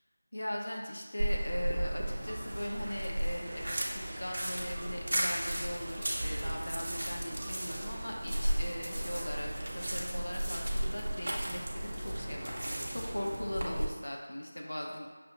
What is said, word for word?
Ya evet işte e, açıkçası böyle hani e, küçük anılarım, heyecanlı, işte daha beğenmişler bilmiyorum ama hiç e, böyle arkadaşlarım olarak aslında değişmesini çok şey yapardım. Çok korkular olmuştu zaten işte bazı